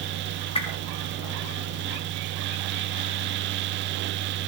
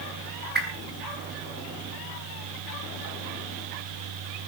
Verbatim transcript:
(no speech)